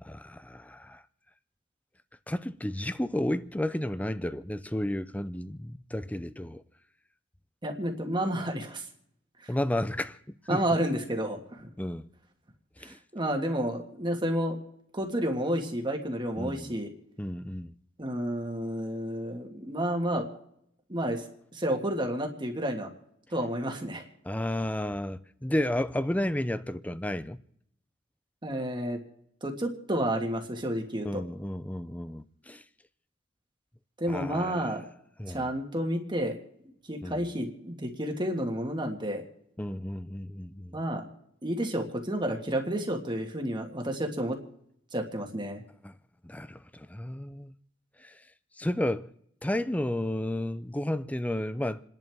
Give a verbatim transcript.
あーかといって事故が多いってわけでもないんだろうね。そういう感じだけれど。いや、えっと、まあまああります。まあまああるか。まあまああるんですけど、うん。まあでも、ね、それも交通量も多いし、バイクの量も多いうん。し、うんうーん、まあまあ、まあ、それは起こるだろうなっていうぐらいなとは思いますね。うん。ああ、で、あ、危ない目にあったことはないの？えーっと、ちょっとはあります、正直言うと。うんうんうんうん。でもまあ、ああ、うちゃん。んと見て、き回うん。避できる程度のものなんで、うんうんうんうんうん。まあ、いいでしょう、こっちの方が気楽でしょうというふうには私はちょっと思っちゃってますね。あ、なるほどな。そういえば、タイのご飯っていうのは、まあ、